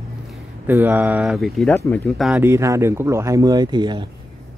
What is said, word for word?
Từ vị trí đất mà chúng ta đi ra đường quốc lộ hai mươi thì